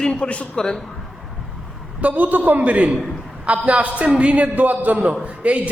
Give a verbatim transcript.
ঋণ পরিশোধ করেন, তবু তো কমবে ঋণ। আপনি আসছেন ঋণের দোয়ার জন্য, এই